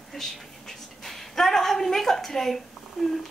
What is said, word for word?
That should be interesting. And I don't have any makeup today. Hmm.